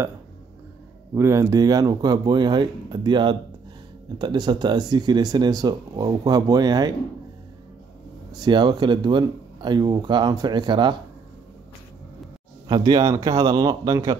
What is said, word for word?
gurigan deegaan uu ku haboon yahay hadii aad inta dhisata asii kireysanayso waa uu ku haboon yahay siyaabo kala duwan ayuu ka anfici karaa hadii aan ka hadalno dhanka